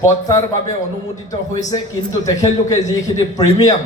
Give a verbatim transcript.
পত্তাৰ বাবে অনুমোদিত হৈছে, কিন্তু তেখেতলোকে যিখিনি প্ৰিমিয়াম